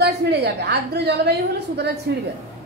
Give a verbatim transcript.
ছিঁড়ে যাবে। আর্দ্র জলবায়ু হলে সুতোটা ছিঁড়বে।